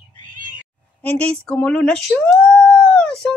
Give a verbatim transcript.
And guys, kumulo na siya. So